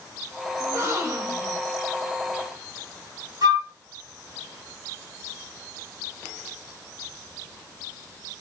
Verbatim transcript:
(no speech)